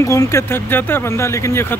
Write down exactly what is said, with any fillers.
घूम के थक जाता है बंदा, लेकिन ये खत्म